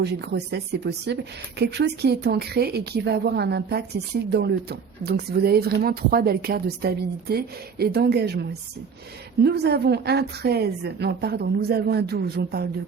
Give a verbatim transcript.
projet de grossesse, c'est possible. Quelque chose qui est ancré et qui va avoir un impact ici dans le temps. Donc vous avez vraiment trois belles cartes de stabilité et d'engagement ici. Nous avons un treize, non pardon, nous avons un douze, on parle de